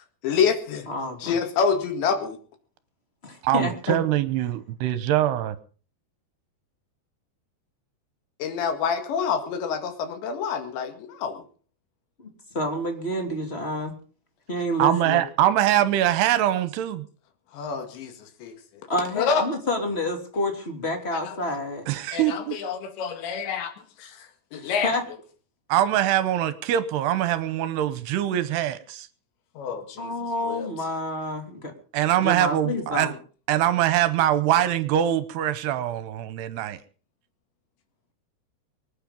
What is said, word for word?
Listen, Um, just told you no. I'm telling you, Dijon. In that white cloth, looking like Osama bin Laden. Like, no. Tell him again, Dijon. He ain't listening. I'm gonna have me a hat on too. Oh, Jesus, fix it. Uh, I'm gonna tell them to escort you back outside. And I'll be on the floor laid out. Laughing. I'm gonna have on a kipper. I'm gonna have on one of those Jewish hats. Oh, Jesus. Oh, lips. My God. And I'm gonna have a I, and I'm gonna have my white and gold press shawl on that night.